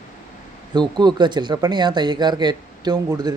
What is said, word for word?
ഈ ഹുക്ക് വെക്കുക ചില്ലറപ്പണിയാണ് തയ്യൽക്കാർക്ക് ഏറ്റവും കൂടുതൽ